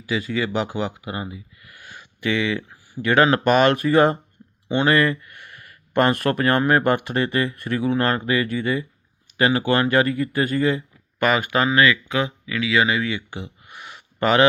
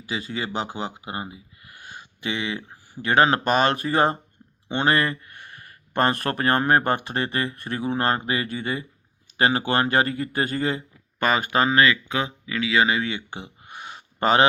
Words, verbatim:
ਕੀਤੇ ਸੀਗੇ ਵੱਖ ਵੱਖ ਤਰ੍ਹਾਂ ਦੇ। ਅਤੇ ਜਿਹੜਾ ਨੇਪਾਲ ਸੀਗਾ ਉਹਨੇ ਪੰਜ ਸੌ ਪੰਜਾਹਵੇਂ ਬਰਥਡੇ 'ਤੇ ਸ਼੍ਰੀ ਗੁਰੂ ਨਾਨਕ ਦੇਵ ਜੀ ਦੇ ਤਿੰਨ ਕੋਇਨ ਜਾਰੀ ਕੀਤੇ ਸੀਗੇ। ਪਾਕਿਸਤਾਨ ਨੇ ਇੱਕ, ਇੰਡੀਆ ਨੇ ਵੀ ਇੱਕ। ਪਰ